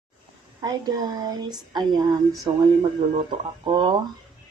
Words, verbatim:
Hi guys! Ayan, so ngayon magluluto ako